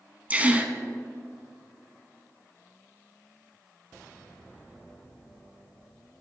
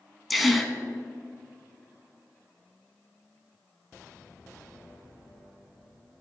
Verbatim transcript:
(no speech)